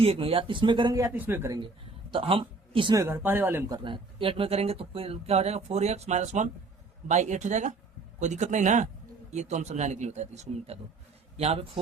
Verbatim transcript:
एक में, या तो इसमें करेंगे या तो इसमें करेंगे, तो हम इसमें कर पहले वाले में कर रहे हैं। एट में करेंगे तो क्या हो जाएगा, four x minus one by eight हो जाएगा, कोई दिक्कत नहीं ना। ये तो हम समझाने के लिए बताया था, इसको मिटा दो। यहाँ पे